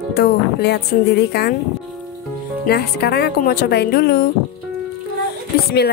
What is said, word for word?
Tuh, lihat sendiri kan. Nah, sekarang aku mau cobain dulu. Bismillah.